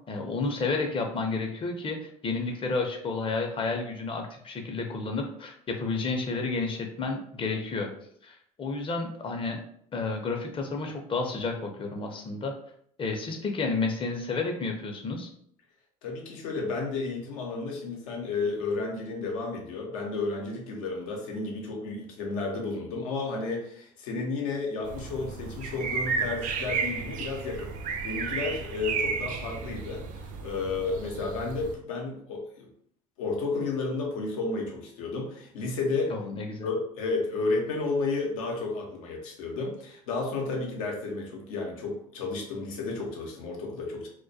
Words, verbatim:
Yani onu severek yapman gerekiyor ki yeniliklere açık ol, hayal, hayal gücünü aktif bir şekilde kullanıp yapabileceğin şeyleri genişletmen gerekiyor. O yüzden hani e, grafik tasarıma çok daha sıcak bakıyorum aslında. E, siz peki yani mesleğinizi severek mi yapıyorsunuz? Tabii ki şöyle, ben de eğitim alanında, şimdi sen e, öğrenciliğin devam ediyor. Ben de öğrencilik yıllarımda senin gibi çok büyük ikilemlerde bulundum. Ama hani senin yine yapmış ol, seçmiş olduğun tercihler birbirine biraz yakın. Benimkiler e, çok daha farklıydı. E, Mesela ben de ben o- ortaokul yıllarında polis olmayı çok istiyordum. Lisede Oh, ne güzel. Ö- evet, öğretmen olmayı daha çok aklıma yatıştırdım. Daha sonra tabii ki derslerime çok, yani çok çalıştım. Lisede çok çalıştım. Ortaokulda çok